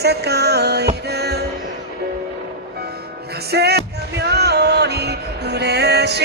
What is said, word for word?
世界でなぜか妙に嬉しい